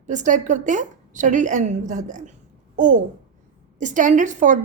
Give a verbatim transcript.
Prescribe करते हैं, schedule N बताता है। ओ स्टैंडर्ड्स फॉर